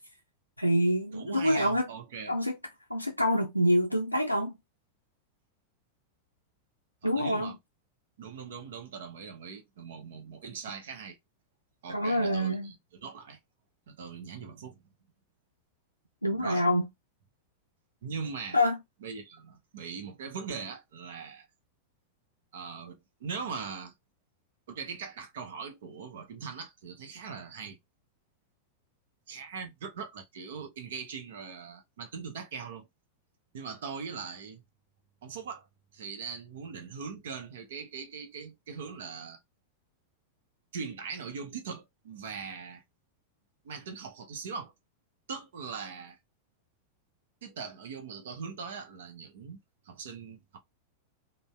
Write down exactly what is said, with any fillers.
Thì Cũng lúc hay đó ông không? sẽ Ok. ông sẽ ông sẽ câu được nhiều tương tác không, Hợp đúng lý không đúng ông? không? Đúng đúng đúng đúng, tôi đồng ý đồng ý. Một một một insight khá hay. Ok, Câu đó để tôi là tôi nốt lại. Để tôi nhắn cho bạn Phúc. đúng rồi Rồi. ông. Nhưng mà Ờ, bây giờ bị một cái vấn đề á là ờ, nếu mà ok cái cách đặt câu hỏi của vợ Kim Thanh á thì tôi thấy khá là hay, khá rất rất là kiểu engaging rồi ờ, mang tính tương tác cao luôn. Nhưng mà tôi với lại ông Phúc á thì đang muốn định hướng kênh theo cái cái cái cái cái hướng là truyền tải nội dung thiết thực và mang tính học thuật tí xíu không? Tức là cái tệp nội dung mà tụi tôi hướng tới á, là những học sinh học